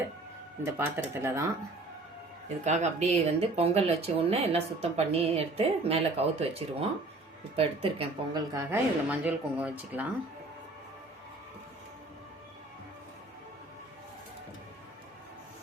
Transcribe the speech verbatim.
இந்த பாத்திரத்தில் தான். இதுக்காக அப்படியே வந்து பொங்கல் வச்ச உடனே எல்லாம் சுத்தம் பண்ணி எடுத்து மேலே கவுத்து வச்சுருவோம். இப்போ எடுத்துருக்கேன் பொங்கலுக்காக. இதில் மஞ்சள் குங்குமம் வச்சுக்கலாம்.